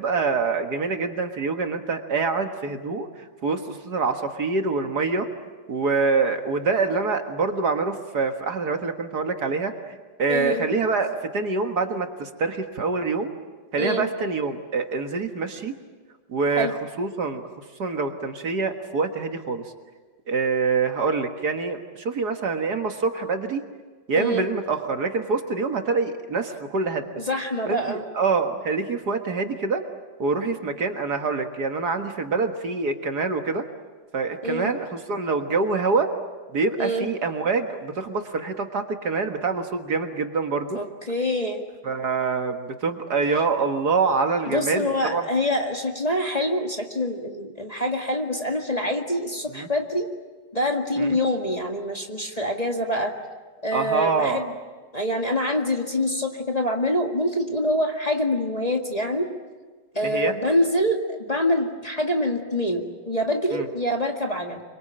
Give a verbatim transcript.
بتبقى جميلة جدا في اليوجا ان انت قاعد في هدوء في وسط صوت العصافير والمية و... وده اللي انا برضو بعمله في في احد الهوايات اللي كنت هقول لك عليها. آه، امم. خليها بقى في تاني يوم بعد ما تسترخي في اول يوم، خليها بقى امم. في تاني يوم آه، انزلي تمشي. حلو. وخصوصا خصوصا لو التمشية في وقت هادي خالص. أه هقول لك يعني شوفي مثلا يا اما الصبح بدري يا اما بالليل امم. متاخر، لكن في وسط اليوم هتلاقي ناس في كل حته. زحمة فانت بقى. اه خليكي في وقت هادي كده وروحي في مكان. انا هقول لك يعني انا عندي في البلد في كنال وكده، امم. فالكنال خصوصا لو الجو هوا بيبقى امم. فيه امواج بتخبط في الحيطه بتاعه الكنال، بتعمل صوت جامد جدا برضو. اوكي. فبتبقى يا الله على بص، الجمال هو طبعا. هي شكلها حلو، شكل ال- ال- الحاجة حلو، بس أنا في العادي الصبح مم. بدري ده روتين مم. يومي، يعني مش مش في الأجازة بقى. أه بحب، اها. يعني أنا عندي روتين الصبح كده بعمله، ممكن تقول هو حاجة من هواياتي يعني. ايه أه هي؟ بنزل بعمل حاجة من اتنين، يا بجري مم. يا بركب عجل.